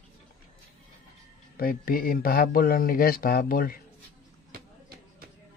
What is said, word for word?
five p m pahabol lang ni guys, pahabol.